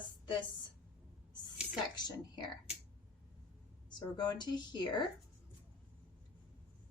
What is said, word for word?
this section here. So we're going to here,